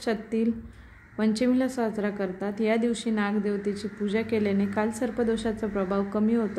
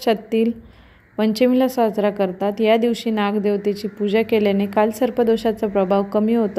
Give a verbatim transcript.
देशातील पंचमीला साजरा करतात। या दिवशी नागदेवतेची पूजा केल्याने कालसर्पदोषाचा प्रभाव कमी होतो